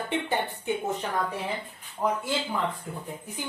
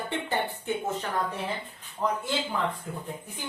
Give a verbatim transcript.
Tax के question आते हैं और एक मार्क्स के होते हैं। इसी